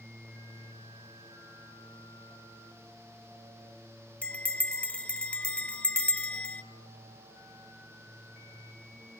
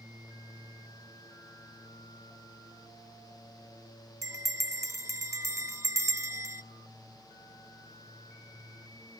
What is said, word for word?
(no speech)